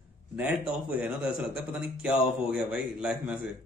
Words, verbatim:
Net of हो जाए ना तो ऐसा लगता है पता नहीं क्या ऑफ हो गया भाई लाइफ में से।